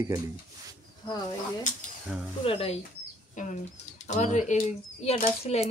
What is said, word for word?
খালি হ্যাঁ এই যে পুরোটাই এমন আবার এই ইয়াটা ছিলেন